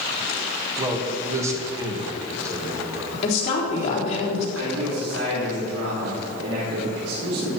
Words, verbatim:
Well, this and stop me. I have this kind of society is a drama and everything exclusive.